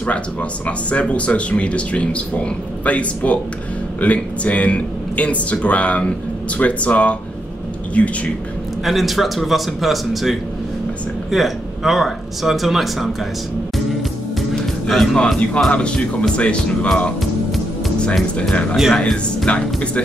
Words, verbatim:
Interact with us on our several social media streams from Facebook, LinkedIn, Instagram, Twitter, YouTube. And interact with us in person too. That's it. Yeah. Alright, so until next time, guys. Yeah, um, you can't you can't have a true conversation without saying Mister Hair. Like, yeah. That is like Mister